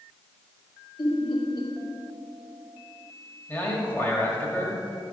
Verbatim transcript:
May I inquire after her?